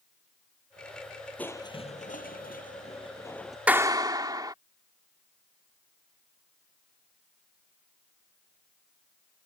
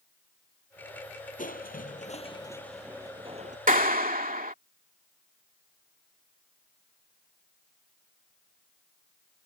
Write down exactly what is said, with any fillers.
(no speech)